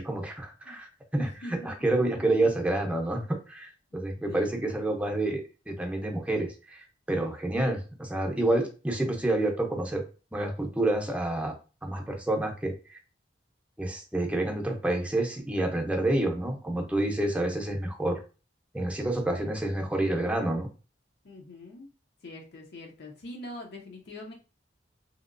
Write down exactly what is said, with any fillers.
como que ¿a qué hora, a qué hora llegas al grano, no? Entonces me parece que es algo más de, de también de mujeres, pero genial, o sea, igual yo siempre estoy abierto a conocer nuevas culturas, a, a más personas que, este, que vengan de otros países y aprender de ellos, ¿no? Como tú dices, a veces es mejor, en ciertas ocasiones es mejor ir al grano, ¿no? Ujú, cierto, cierto. Sí, no, definitivamente.